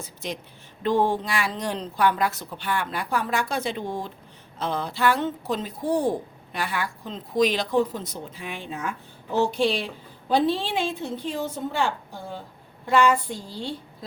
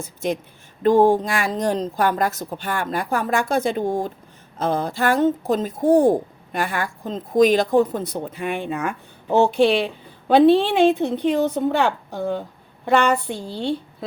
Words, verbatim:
สิบเจ็ดดูงานเงินความรักสุขภาพนะความรักก็จะดูเอ่อทั้งคนมีคู่นะคะคนคุยแล้วก็คนโสดให้นะโอเควันนี้ในถึงคิวสำหรับเอ่อราศี